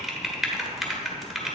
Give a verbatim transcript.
(no speech)